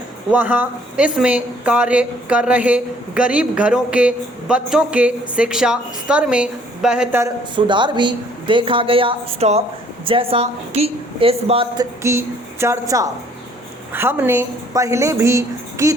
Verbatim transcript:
वहाँ इसमें कार्य कर रहे गरीब घरों के बच्चों के शिक्षा स्तर में बेहतर सुधार भी देखा गया। स्टॉप। जैसा कि इस बात की चर्चा हमने पहले भी की